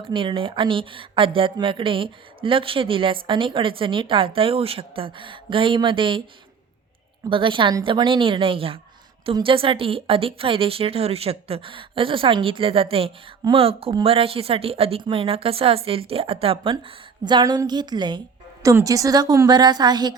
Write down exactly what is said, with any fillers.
निर्णय आणि अध्यात्माकडे लक्ष दिल्यास अनेक अडचणी टाळता येऊ शकतात. घाईमध्ये बघा शांतपणे निर्णय घ्या, तुमच्यासाठी अधिक फायदेशीर ठरू शकतं असं सांगितलं जाते. मग कुंभ राशीसाठी अधिक महिना कसा असेल ते आता आपण जाणून घेतलंय. तुमची सुद्धा कुंभ रास आहे